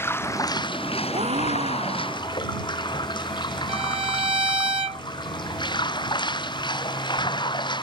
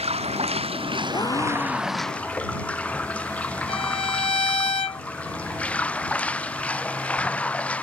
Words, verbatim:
(no speech)